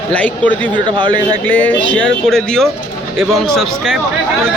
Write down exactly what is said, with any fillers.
like করে দিও, ভিডিওটা ভালো লেগে থাকলে শেয়ার করে দিও এবং সাবস্ক্রাইব করে